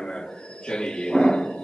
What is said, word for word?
Jenny